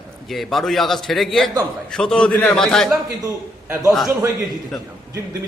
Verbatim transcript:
যে বারোই আগস্ট হেরে গিয়ে একদম সতেরো দিনের মাথায় কিন্তু দশ জন হয়ে গিয়ে জিতেছিলাম।